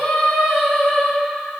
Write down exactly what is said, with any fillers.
(no speech)